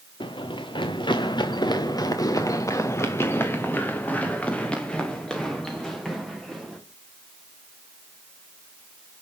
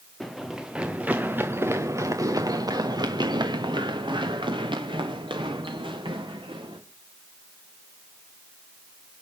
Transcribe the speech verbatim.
(no speech)